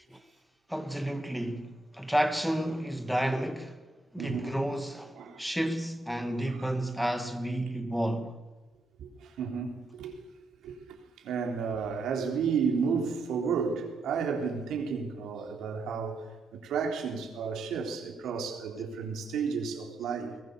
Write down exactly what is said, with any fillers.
Absolutely. Attraction is dynamic, it grows, shifts, and deepens as we evolve. And uh, as we move forward, I have been thinking uh, about how attractions uh, shifts across uh, different stages of life.